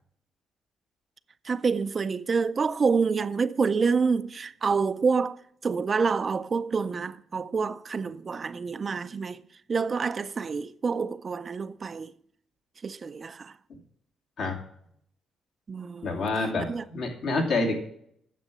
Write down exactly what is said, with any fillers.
ถ้าเป็นเฟอร์นิเจอร์ก็คงยังไม่พ้นเรื่องเอาพวกสมมติว่าเราเอาพวกโดนัทเอาพวกขนมหวานอย่างเงี้ยมาใช่ไหมแล้วก็อาจจะใส่พวกอุปกรณ์นั้นลงไปเฉยๆอะค่ะครับอืมแบบว่าแบบแล้วแบบไม่ไม่เอาใจเด็ก